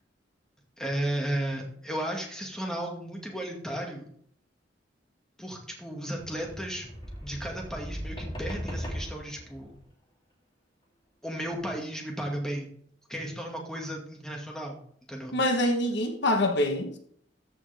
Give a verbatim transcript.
É, eu acho que se tornar algo muito igualitário, por, tipo, os atletas de cada país meio que perdem essa questão de, tipo, o meu país me paga bem. Porque aí se torna uma coisa internacional, entendeu? Mas aí ninguém paga bem.